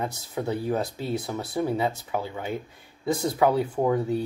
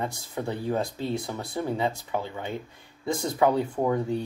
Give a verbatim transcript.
That's for the U S B, so I'm assuming that's probably right. This is probably for the